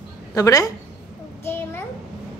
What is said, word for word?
তারপরে